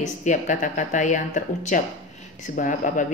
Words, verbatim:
setiap kata-kata yang terucap. Sebab apabila